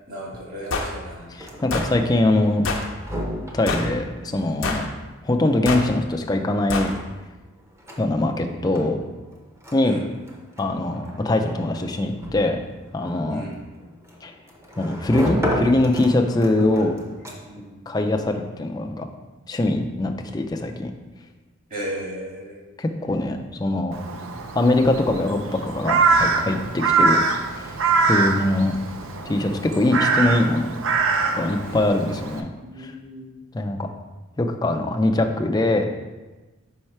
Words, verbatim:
なんか最近あのタイでそのほとんど現地の人しか行かないようなマーケットにあのタイ人の友達と一緒に行ってあの、うん、古着古着の T シャツを買い漁るっていうのがなんか趣味になってきていて最近、えー、結構ねそのアメリカとかヨーロッパとかが入ってきてるそういうの T シャツ結構いい質のいいものがいっぱいあるんですよね。でなんかよく買うのはに着で